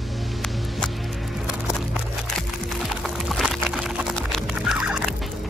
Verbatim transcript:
(no speech)